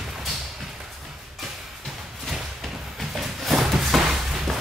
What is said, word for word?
(no speech)